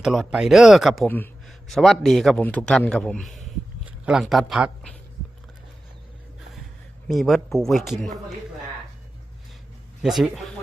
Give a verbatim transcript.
ตลอดไปเด้อครับผมสวัสดีครับผมทุกท่านครับผมกำลังตัดผักมีเบิร์ดปลูกไว้กินเดี๋ยวสิ